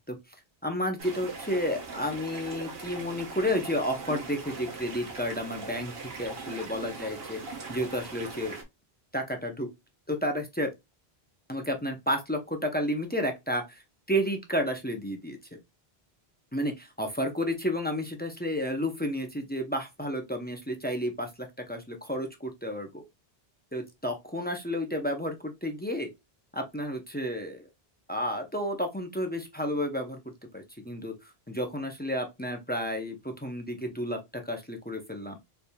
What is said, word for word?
তো আমার যেটা হচ্ছে আমি কি মনে করে ওই যে অফার দেখে যে ক্রেডিট কার্ড আমার ব্যাংক থেকে আসলে বলা যায় যে যেহেতু আসলে ওই যে টাকাটা ঢুক তো তারা হচ্ছে আমাকে আপনার পাঁচ লক্ষ টাকা লিমিটের একটা ক্রেডিট কার্ড আসলে দিয়ে দিয়েছে। মানে অফার করেছে এবং আমি সেটা আসলে অ্যা লুফে নিয়েছি যে বাহ! ভালো তো আমি আসলে চাইলেই পাঁচ লাখ টাকা আসলে খরচ করতে পারবো। তো তখন আসলে ওইটা ব্যবহার করতে গিয়ে আপনার হচ্ছে আ তো তখন তো বেশ ভালোভাবে ব্যবহার করতে পারছি। কিন্তু যখন আসলে আপনার প্রায় প্রথম দিকে দুই লাখ টাকা আসলে করে ফেললাম।